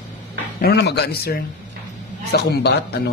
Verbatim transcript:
Ano na mag-ani, sir? Sa kumbat, ano?